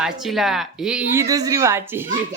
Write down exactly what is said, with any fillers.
आजीला ही दुसरी वाची